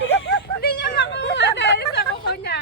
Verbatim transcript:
Hindi niya makuha dahil sa kuko niya.